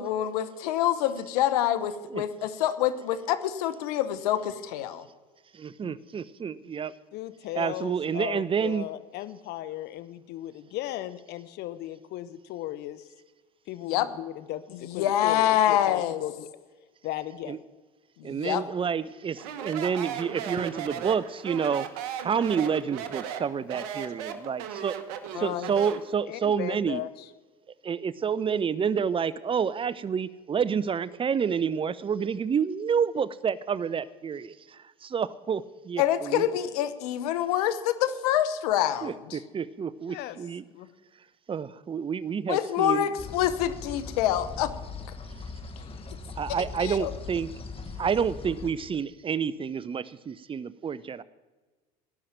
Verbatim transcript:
with Tales of the Jedi, with with with with episode three of Ahsoka's Tale. Yep. Do Tales Absolutely, and then, and then the Empire, and we do it again and show the Inquisitorius. People yep. will do it inducted. Yes. We'll do that again. And then, yep. like, it's and then if, you, if you're into the books, you know, how many Legends books covered that period? Like, so, so, so, so, so many. It, it's so many. And then they're like, oh, actually, Legends aren't canon anymore, so we're going to give you new books that cover that period. So, yeah. And it's going to be even worse than the first round. we, yes. we, uh, we, we have With seen, more explicit detail. Oh, I, I don't think... I don't think we've seen anything as much as we've seen the poor Jedi.